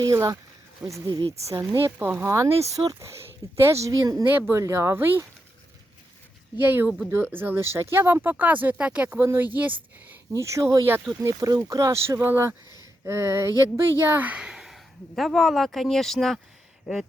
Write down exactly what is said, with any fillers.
купила. Ось дивіться, непоганий сорт. І теж він не болявий. Я його буду залишати. Я вам показую так, як воно є. Нічого я тут не приукрашувала. Е, якби я давала, звісно,